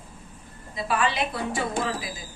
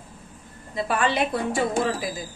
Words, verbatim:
இந்த பால்ல கொஞ்சம் ஊறட்டும் இது.